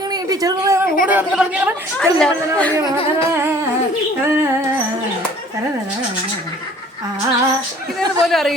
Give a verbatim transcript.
ഇതേപോലെ അറിയാം.